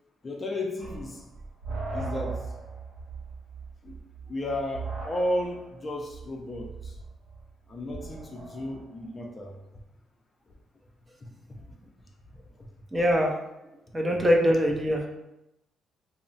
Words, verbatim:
The alternative is is that we are all just robots and nothing to do matter. Yeah, I don't like that idea.